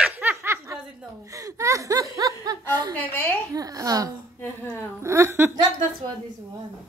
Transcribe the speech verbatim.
She doesn't know. Okay, babe? Oh. That, that's what this one.